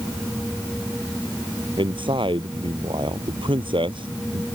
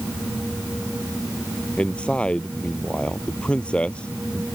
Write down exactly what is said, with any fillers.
Inside, meanwhile, the princess,